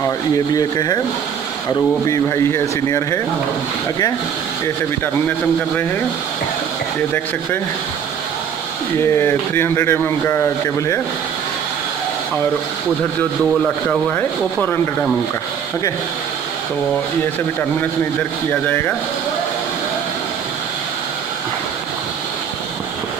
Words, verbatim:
और ये भी एक है और वो भी भाई है, सीनियर है। ओके, ये सभी टर्मिनेशन कर रहे हैं। ये देख सकते हैं, ये तीन सौ एम एम का केबल है और उधर जो दो लटका हुआ है वो चार सौ एम एम का। ओके, तो ये सभी टर्मिनेशन इधर किया जाएगा।